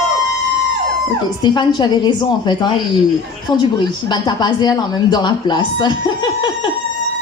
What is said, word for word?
Ok, Stéphane, tu avais raison en fait, hein, ils font du bruit. Ban ta pazel, hein, même dans la place.